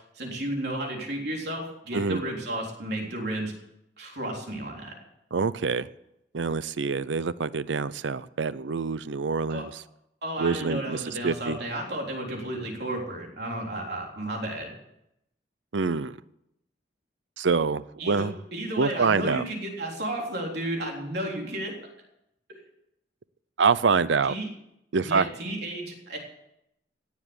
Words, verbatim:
since you know how to treat yourself, get the Mhm. rib sauce, make the ribs, trust me on that. Okay. Now let's see it. They look like they're down south, Baton Rouge, New Oh Orleans, oh, I didn't know Richmond, that was a down south Mississippi. thing. I thought they were completely corporate. I don't I I my bad. Hmm. So, Either well, either we'll way, I know find you out. can get that sauce though, dude. I know you can. I'll find out T if I yeah, T H